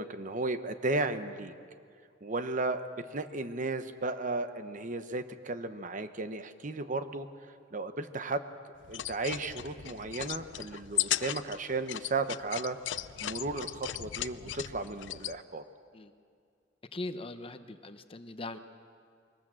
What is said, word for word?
إن هو يبقى داعم ليك، والّا بتنقي الناس بقى إن هي إزاي تتكلم معاك؟ يعني احكِ لي برضه لو قابلت حد أنت عايز شروط معيّنة في اللي قدّامك عشان يساعدك على مرور الخطوة دي وتطلع من الإحباط. إمم. أكيد آه، الواحد بيبقى مستني دعم